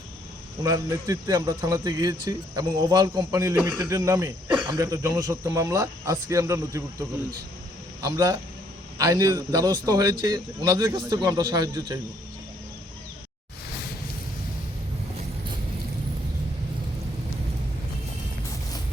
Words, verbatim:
ওনার নেতৃত্বে আমরা থানাতে গিয়েছি এবং ওভাল কোম্পানি লিমিটেডের নামে আমরা একটা জনস্বার্থ মামলা আজকে আমরা নথিভুক্ত করেছি। আমরা আইনের দ্বারস্থ হয়েছে, ওনাদের কাছ থেকেও আমরা সাহায্য চাইব।